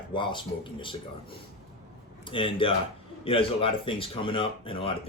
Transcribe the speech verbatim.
while smoking a cigar. And, uh, you know, there's a lot of things coming up and a lot of